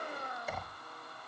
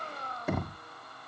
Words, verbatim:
(no speech)